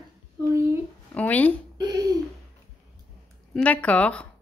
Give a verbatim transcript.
Oui. Oui. D'accord.